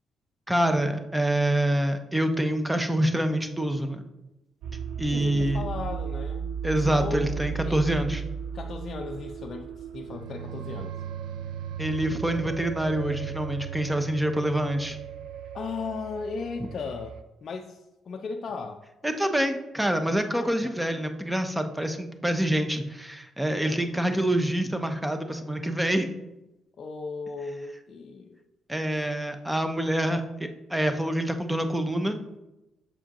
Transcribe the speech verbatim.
Cara, é, eu tenho um cachorro extremamente idoso, né? Você já tinha E. falado, né? Exato, ele Qual. tem catorze Isso. anos. quatorze anos, isso. Eu lembro que você tinha falado que era quatorze anos. Ele foi no veterinário hoje, finalmente, porque a gente tava sem dinheiro pra levar antes. Ah, eita. Mas como é que ele tá? Ele tá bem, cara, mas é aquela coisa de velho, né? Muito engraçado, parece, um- parece gente. É, ele tem cardiologista marcado pra semana que vem. Oh, meu Deus. É, a mulher é, falou que ele tá com dor na coluna.